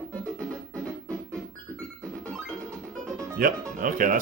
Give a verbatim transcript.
Yep, okay, that's